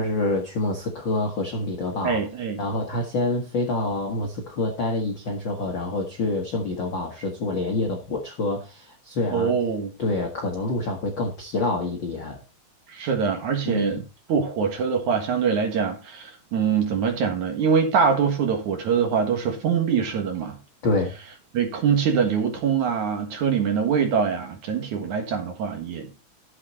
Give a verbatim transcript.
是去莫斯科和圣彼得堡，哎哎，然后他先飞到莫斯科待了一天之后，然后去圣彼得堡是坐连夜的火车，虽然哦，对可能路上会更疲劳一点，是的，而且嗯坐火车的话，相对来讲，嗯，怎么讲呢？因为大多数的火车的话都是封闭式的嘛，对所以空气的流通啊，车里面的味道呀，整体来讲的话也